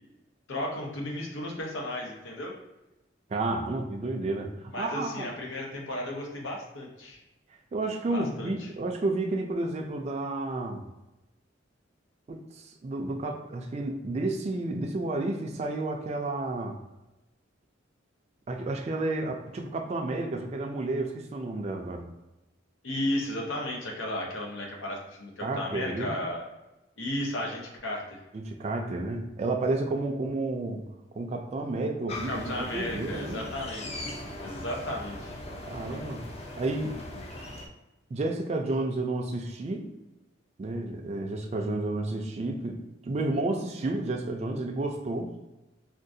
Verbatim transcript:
trocam tudo e misturam os personagens, entendeu? Caramba, que doideira. Mas assim, a Ah, primeira temporada eu gostei bastante. eu acho que eu vi, Bastante. eu acho que eu vi aquele, por exemplo, da. Putz, do, do cap- acho que desse, desse What If saiu aquela. aque- Acho que ela é tipo Capitão América, só que ela é mulher, eu esqueci o nome dela agora. Isso, exatamente. Aquela, aquela mulher que aparece no filme do Capitão Carter, né? América. Isso, a Agente Carter. Gente Carter, né? Ela aparece como, como, como Capitão América, eu Como vi, Capitão meu América, Deus, cara. exatamente. Exatamente. Caramba. Aí, Jessica Jones eu não assisti, né? É, Jessica Jones eu não assisti. Meu irmão assistiu Jessica Jones, ele gostou.